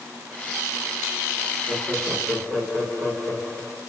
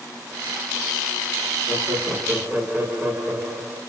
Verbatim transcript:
(no speech)